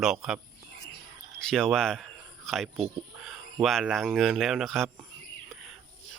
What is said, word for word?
ดอกครับเชื่อว่าใครปลูกว่านลางเงินแล้วนะครับ